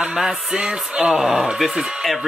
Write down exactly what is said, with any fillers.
My sense. Oh, this is every